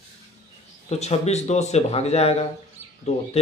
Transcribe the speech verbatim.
तो छब्बीस दो से भाग जाएगा, दो